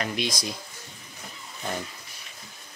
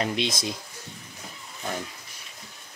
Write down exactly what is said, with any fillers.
Busy. Ayan.